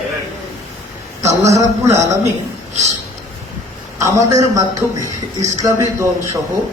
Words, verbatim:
আল্লাহ রাব্বুল আলামিন আমাদের মাধ্যমে ইসলামী দল সহ